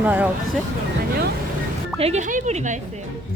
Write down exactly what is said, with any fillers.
나요 혹시? 아니요. 되게 하이볼이 맛있어요.